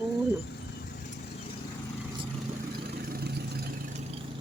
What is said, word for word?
Uno.